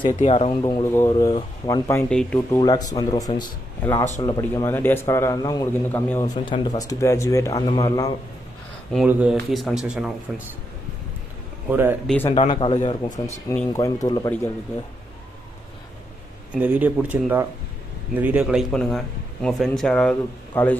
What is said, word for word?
சேர்த்து அரௌண்ட் உங்களுக்கு ஒரு one point eight to two lakhs வந்துடும் ஃப்ரெண்ட்ஸ். எல்லாம் ஹாஸ்டலில் படிக்கிற மாதிரி தான். டே ஸ்காலராக இருந்தால் உங்களுக்கு இன்னும் கம்மியாக வரும் ஃப்ரெண்ட்ஸ். அண்ட் ஃபஸ்ட் கிராஜுவேட் அந்த மாதிரிலாம் உங்களுக்கு ஃபீஸ் கன்செஷன் ஆகும் ஃப்ரெண்ட்ஸ். ஒரு டீசெண்டான காலேஜாக இருக்கும் ஃப்ரெண்ட்ஸ் நீங்கள் கோயம்புத்தூரில் படிக்கிறதுக்கு. இந்த வீடியோ பிடிச்சிருந்தா இந்த வீடியோக்கு லைக் பண்ணுங்கள். உங்கள் ஃப்ரெண்ட்ஸ் யாராவது காலேஜ்